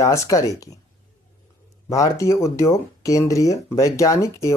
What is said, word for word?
प्रयास करेगी। भारतीय उद्योग केंद्रीय वैज्ञानिक एवं